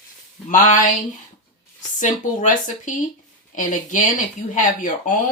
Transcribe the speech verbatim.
my simple recipe. And again, if you have your own